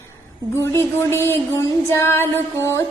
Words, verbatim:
గుడి గుడి గుంజాలు కో